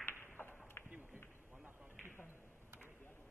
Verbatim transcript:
第五局，王大双。